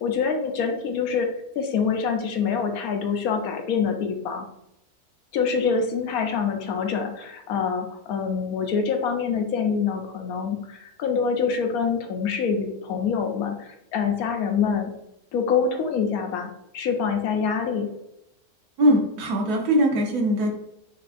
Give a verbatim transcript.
我觉得你整体就是在行为上其实没有太多需要改变的地方，就是这个心态上的调整。呃嗯，我觉得这方面的建议呢，可能更多就是跟同事、朋友们、呃家人们多沟通一下吧，释放一下压力。嗯，好的，非常感谢你的